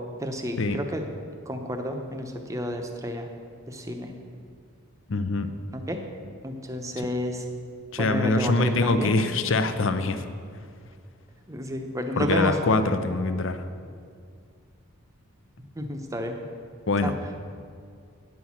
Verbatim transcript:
Pero sí, Sí. creo que concuerdo en el sentido de estrella de cine. Ujú. ¿Ok? Entonces, Che, bueno, me amigo, yo tengo que me ir tengo que también. ir ya también. Sí, bueno, nos Porque a las vemos. cuatro tengo que entrar. Está bien. Bueno, Chao.